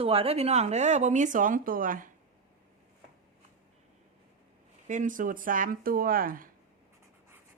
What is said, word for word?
ตัวเด้อพี่น้องเด้อบ่มีสองตัวเป็นสูตรสามตัว